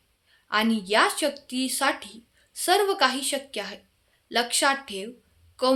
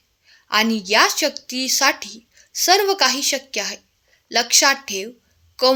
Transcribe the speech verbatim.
आणि या शक्तीसाठी सर्व काही शक्य आहे. लक्षात ठेव,